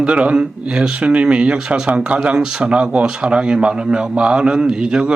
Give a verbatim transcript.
들은 예수님이 역사상 가장 선하고 사랑이 많으며 많은 이적을